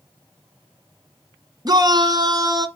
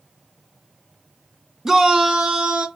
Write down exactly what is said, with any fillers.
Gol!